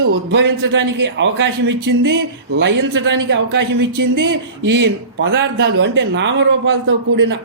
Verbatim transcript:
ఉద్భవించడానికి అవకాశం ఇచ్చింది, లయించడానికి అవకాశం ఇచ్చింది. ఈ పదార్థాలు అంటే నామరూపాలతో కూడిన